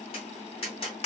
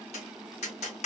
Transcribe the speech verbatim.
(no speech)